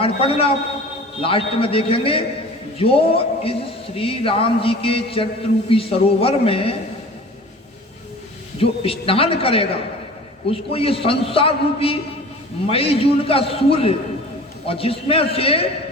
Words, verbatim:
परिणाम लास्ट में देखेंगे जो इस श्री राम जी के चरित्र रूपी सरोवर में जो स्नान करेगा उसको ये संसार रूपी मई जून का सूर्य और जिसमें से